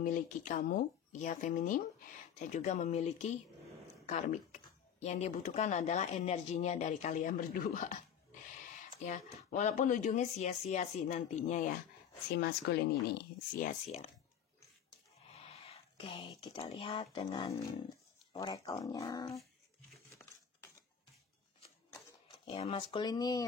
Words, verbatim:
memiliki kamu, ya feminim, dan juga memiliki karmik. Yang dia butuhkan adalah energinya dari kalian berdua. Ya, walaupun ujungnya sia-sia sih nantinya ya, si maskulin ini sia-sia. Oke, kita lihat dengan oracle-nya. Ya, maskulin ini